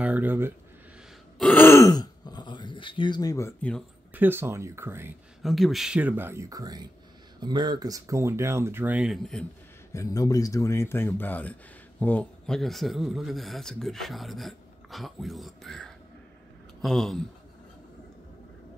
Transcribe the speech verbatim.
tired of it. uh, excuse me, but, you know, piss on Ukraine. I don't give a shit about Ukraine. America's going down the drain, and, and, and nobody's doing anything about it. Well, like I said, ooh, look at that. That's a good shot of that Hot Wheel up there. Um,